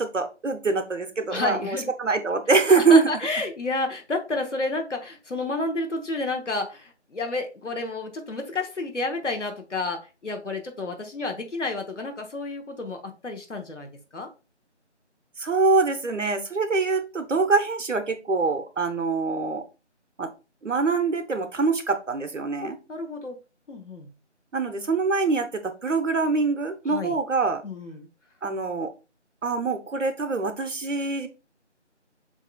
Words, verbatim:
ちょっと、うってなったんですけど、まあ、はい。もう仕方ないと思って。いや、だったらそれなんか、その学んでる途中でなんか、やめこれもうちょっと難しすぎてやめたいなとか、いや、これちょっと私にはできないわとか、なんかそういうこともあったりしたんじゃないですか？そうですね。それで言うと、動画編集は結構、あの、ま、学んでても楽しかったんですよね。なるほど。うんうん。なので、その前にやってたプログラミングのはい。方が、うんうん。あの、ああ、もうこれ多分私